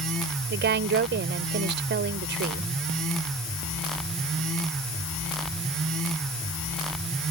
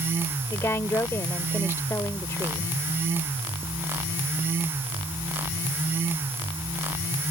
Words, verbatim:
The gang drove in and finished felling the tree.